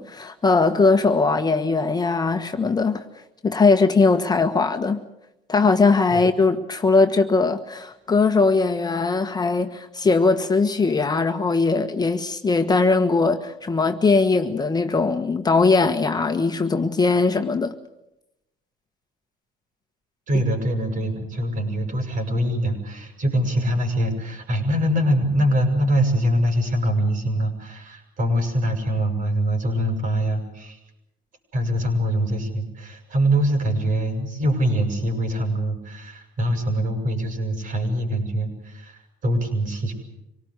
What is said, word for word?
呃，歌手啊、演员呀什么的，就他也是挺有才华的。他好像还就除了这个歌手、演员，还写过词曲呀，然后也也也担任过什么电影的那种导演呀、艺术总监什么的。对的，对的，对的，就感觉多才多艺呀，就跟其他那些，哎，那个那个那个那段时间的那些香港明星啊，包括四大天王啊，什么周润发呀，还有这个张国荣这些，他们都是感觉又会演戏又会唱歌，然后什么都会，就是才艺感觉都挺齐全。